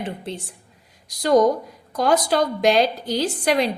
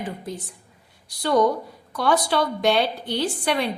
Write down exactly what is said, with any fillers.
rupees. So cost of bat is seventy.